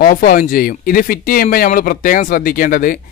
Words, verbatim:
Of ആവുകയും ചെയ്യും. ഇത് ഫിറ്റ് ചെയ്യുമ്പോൾ നമ്മൾ പ്രത്യേകം ശ്രദ്ധിക്കേണ്ടത്